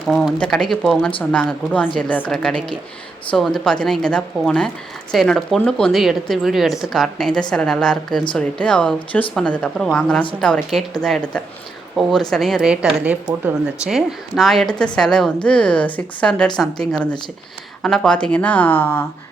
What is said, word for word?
இந்த கடைக்கு போங்கன்னு சொன்னாங்க, குடுவாஞ்சேரியில் இருக்கிற கடைக்கு. ஸோ வந்து பார்த்தீங்கன்னா இங்கே தான் போனேன். ஸோ என்னோடய பொண்ணுக்கு வந்து எடுத்து வீடியோ எடுத்து காட்டினேன், எந்த சிலை நல்லா இருக்குதுன்னு சொல்லிட்டு. அவள் சூஸ் பண்ணதுக்கப்புறம் வாங்கலாம்னு சொல்லிட்டு அவரை கேட்டுட்டு தான் எடுத்தேன். ஒவ்வொரு சிலையும் ரேட் அதிலே போட்டு இருந்துச்சு. நான் எடுத்த சிலை வந்து சிக்ஸ் ஹண்ட்ரட் சம்திங் இருந்துச்சு. ஆனால் பார்த்தீங்கன்னா